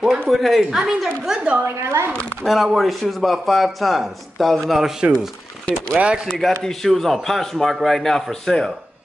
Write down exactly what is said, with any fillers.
What? Quit hating. I mean, they're good though. Like, I like them. Man, I wore these shoes about five times. Thousand dollar shoes. We actually got these shoes on Poshmark right now for sale.